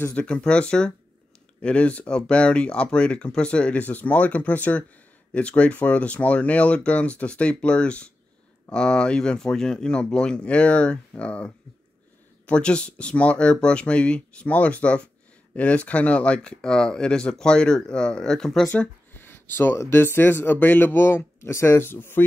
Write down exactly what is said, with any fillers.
This is the compressor. It is a battery operated compressor. It is a smaller compressor. It's great for the smaller nail guns, the staplers, uh, even for, you know, blowing air, uh, for just small airbrush, maybe smaller stuff. It is kind of like uh, it is a quieter uh, air compressor. So this is available. It says free